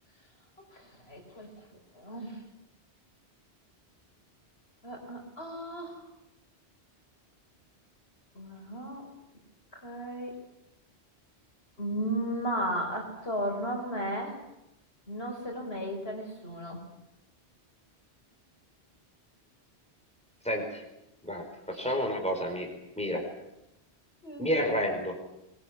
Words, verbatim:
Okay, twenty-four. Uh, uh, uh. Well, ok. Ma attorno a me non se lo merita nessuno. Senti, guarda, facciamo una cosa, Mi- Mira. Mi arrendo.